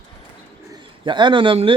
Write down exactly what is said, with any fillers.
Ya en önemli